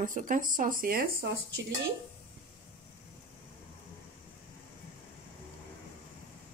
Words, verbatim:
Masukkan sos ya, sos chili.